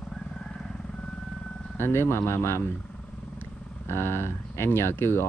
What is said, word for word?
Nên nếu mà mà mà à, em nhờ kêu gọi